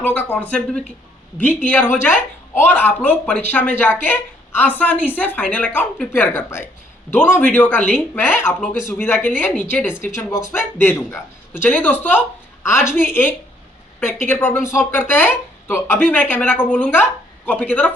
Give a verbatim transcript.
आप लोगों का कॉन्सेप्ट भी भी क्लियर हो जाए और आप लोग परीक्षा में जाके आसानी से फाइनल अकाउंट प्रिपेयर कर पाए। दोनों वीडियो का लिंक मैं आप लोगों की सुविधा के लिए नीचे डिस्क्रिप्शन बॉक्स में दे दूंगा। तो चलिए दोस्तों, आज भी एक प्रैक्टिकल प्रॉब्लम सॉल्व करते हैं। तो अभी मैं कैमरा को बोलूंगा कॉपी की तरफ